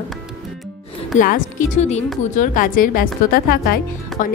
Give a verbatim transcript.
last কিছুদিন পুজোর কাজের ব্যস্ততা থাকায় অনেক